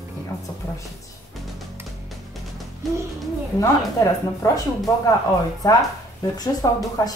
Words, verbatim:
I o co prosić? No i teraz, no prosił Boga Ojca, by przysłał Ducha